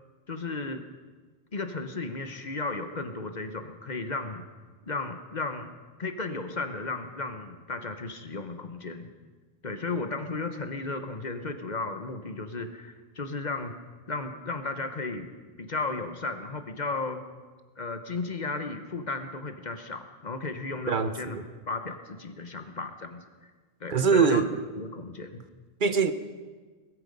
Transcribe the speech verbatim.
就是一个城市里面需要有更多这种可以让让让可以更友善的让让大家去使用的空间。对，所以我当初就成立这个空间，最主要的目的就是就是让让让大家可以比较友善，然后比较呃经济压力负担都会比较小，然后可以去用这个空间发表自己的想法这样子。对，可是空间，毕竟